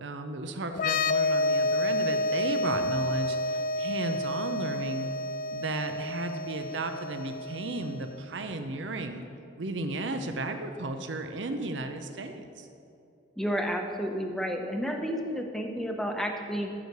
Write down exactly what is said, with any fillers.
um, it was hard for them to learn on the other end of it. They brought knowledge, hands-on learning that had to be adopted and became the pioneering leading edge of agriculture in the United States. You are absolutely right. And that leads me to thinking about actually